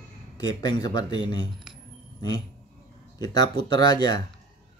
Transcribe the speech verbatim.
gepeng seperti ini. Nih, kita puter aja.